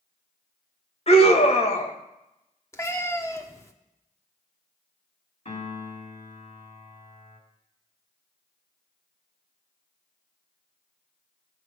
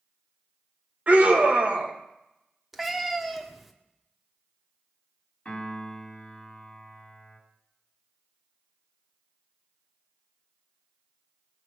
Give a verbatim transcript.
(no speech)